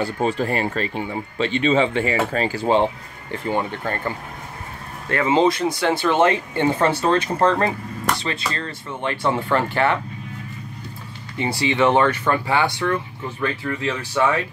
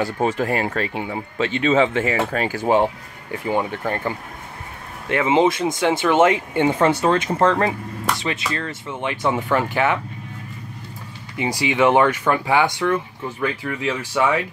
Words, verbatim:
as opposed to hand cranking them. But you do have the hand crank as well if you wanted to crank them. They have a motion sensor light in the front storage compartment. The switch here is for the lights on the front cap. You can see the large front pass-through goes right through the other side.